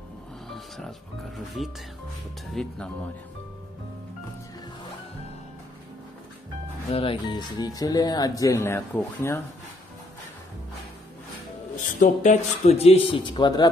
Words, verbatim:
Сразу покажу вид. Вот вид на море. Дорогие зрители, отдельная кухня. сто пять — сто десять квадратных